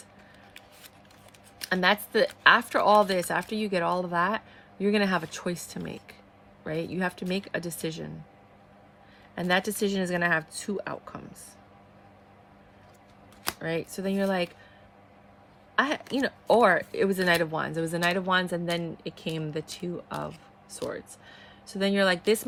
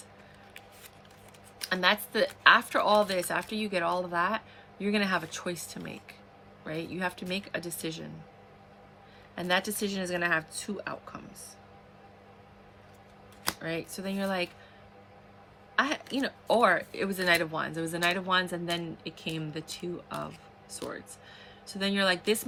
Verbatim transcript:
And that's the, after all this, after you get all of that, you're going to have a choice to make, right? You have to make a decision. And that decision is going to have two outcomes, right? So then you're like, I, you know, or it was the Knight of Wands. It was the Knight of Wands, and then it came the Two of Swords. So then you're like, this